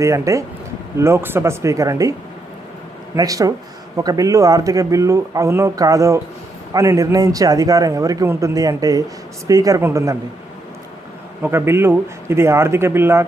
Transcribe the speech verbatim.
అంటే లోక్సభ స్పీకర్ అండి. నెక్స్ట్, ఒక బిల్లు ఆర్థిక బిల్లు అవునో కాదో అని నిర్ణయించే అధికారం ఎవరికి ఉంటుంది అంటే స్పీకర్కి ఉంటుందండి. ఒక బిల్లు ఇది ఆర్థిక బిల్లా